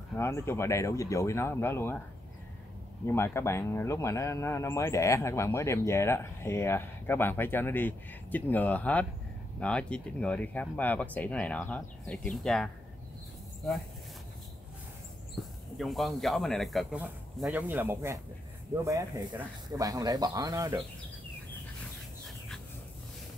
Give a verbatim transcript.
Nó nói chung là đầy đủ dịch vụ cho nó trong đó luôn á. Nhưng mà các bạn lúc mà nó nó, nó mới đẻ, các bạn mới đem về đó thì các bạn phải cho nó đi chích ngừa hết. Nó chỉ chích ngừa, đi khám bác sĩ nó này nọ hết để kiểm tra. Rồi. Nói chung con chó bên này là cực lắm á. Nó giống như là một cái đứa bé thiệt rồi đó. Các bạn không thể bỏ nó được.